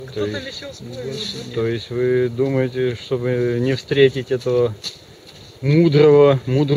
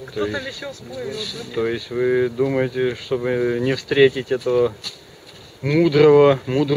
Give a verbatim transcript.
Кто там еще всплыл? То есть вы думаете, чтобы не встретить этого мудрого, мудрого